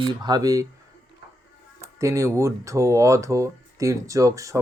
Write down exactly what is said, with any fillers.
এইভাবে তিনি ঊর্ধ্ব অধ তির্যক